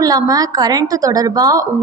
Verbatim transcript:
இல்லாமல் கரண்ட்டு தொடர்பாக